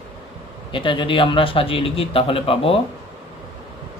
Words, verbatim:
এটা যদি আমরা সাজিয়ে লিখি তাহলে পাবো